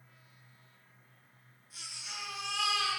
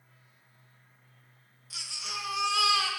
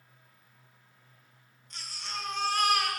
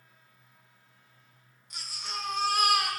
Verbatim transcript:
(no speech)